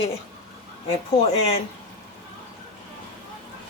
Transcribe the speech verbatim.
and pour in